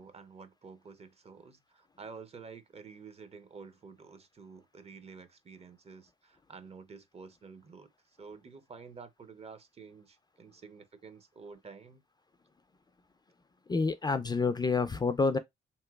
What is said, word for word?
and what purpose it serves. I also like revisiting old photos to relive experiences and notice personal growth. So, do you find that photographs change in significance over time? E- absolutely, a photo that